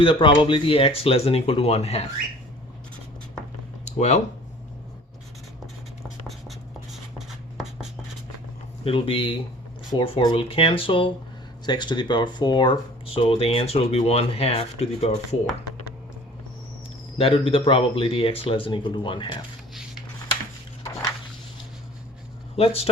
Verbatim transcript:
the probability x less than or equal to one half? Well, it'll be four, four will cancel. It's x to the power four, so the answer will be one half to the power four. That would be the probability x less than or equal to one half. Let's start